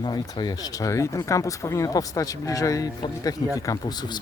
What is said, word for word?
No i co jeszcze? I ten kampus powinien powstać bliżej Politechniki Kampusów.